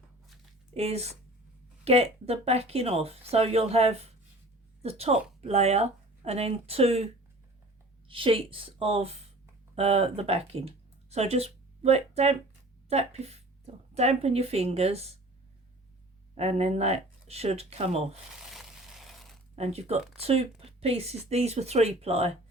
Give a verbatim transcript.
is get the backing off. So you'll have the top layer and then two sheets of uh, the backing. So just wet, damp, damp, dampen your fingers, and then that should come off. And you've got two pieces. These were three ply,